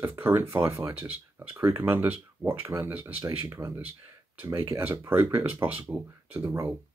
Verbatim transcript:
of current firefighters, that's crew commanders, watch commanders and station commanders, to make it as appropriate as possible to the role.